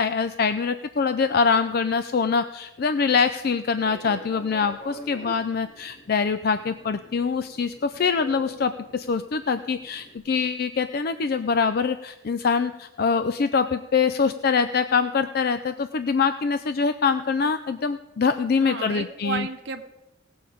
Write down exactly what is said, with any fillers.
अ, side में रख के थोड़ा देर आराम करना, सोना, एकदम रिलैक्स फ़ील करना चाहती हूँ अपने आप को। उसके बाद मैं डायरी उठा के पढ़ती हूँ उस चीज़ को, फिर मतलब उस टॉपिक पे सोचती हूँ ताकि क्योंकि कहते हैं ना कि जब बराबर इंसान अ, उसी टॉपिक पे सोचता रहता है, काम करता रहता है, तो फिर दिमाग की नसें जो है काम करना एकदम ध धीमे हाँ, कर एक देती हैं। पॉइंट के